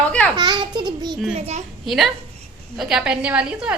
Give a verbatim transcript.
हो गया? हाँ, हिना तो क्या पहनने वाली है तो